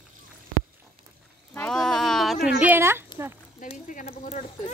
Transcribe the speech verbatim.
थंडी आहे ना. नवीन